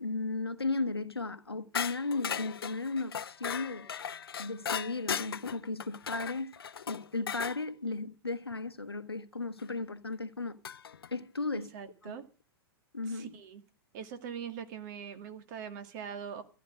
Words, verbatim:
no tenían derecho a, a opinar ni a tener una opción de decidir, ¿no? Es como que sus padres, el padre les deja eso, creo que es como súper importante, es como, es tu decisión. Exacto. Uh-huh. Sí, eso también es lo que me, me gusta demasiado.